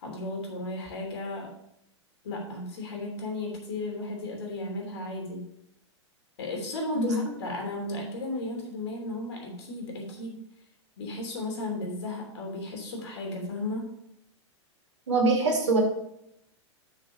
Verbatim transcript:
محاضرات، ورايا حاجة، لأ، في حاجات تانية كتير الواحد يقدر يعملها عادي. افصلوا أنتم بالضبط. حتى، أنا متأكدة مليون في المِيّة إن هُم أكيد، أكيد بيحسّوا مثلًا بالزهق أو بيحسّوا بحاجة، فاهمة؟ هُم بيحسّوا